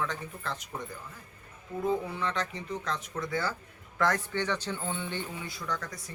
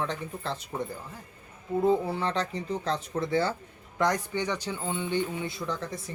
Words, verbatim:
ওনাটা কিন্তু কাজ করে দেওয়া, হ্যাঁ পুরো ওনাটা কিন্তু কাজ করে দেওয়া। প্রাইস পেয়ে যাচ্ছেন অনলি উনিশশো টাকাতে।